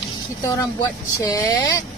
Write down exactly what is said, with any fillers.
kita orang buat check